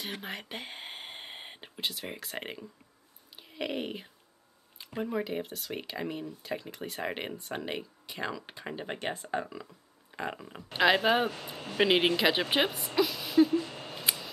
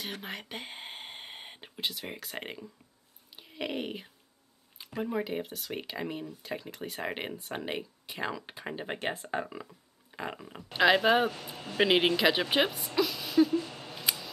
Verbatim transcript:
to my bed, which is very exciting. Yay! One more day of this week. I mean, technically Saturday and Sunday count, kind of, I guess. I don't know. I don't know. I've uh, been eating ketchup chips.